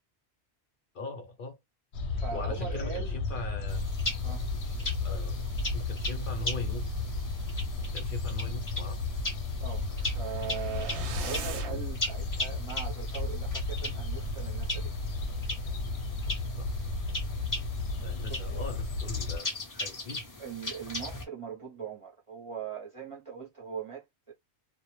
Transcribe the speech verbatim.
اه اه. فهم وعلشان كده ما كانش العيال. ينفع. اه. آه، ما كانش ينفع ان هو يموت. ما كانش ينفع ان هو يموت، ما اعرفش. اه. فعمر قال ساعتها ما عزلته إلا حسيت أن يدفن الناس به. الناس اه الناس بتقول ده حاجه كبيره. ال- النصر مربوط بعمر، هو زي ما انت قلت هو مات